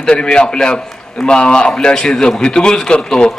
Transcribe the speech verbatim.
तरी मी आपल्या आपल्याशी हितगुज करतो.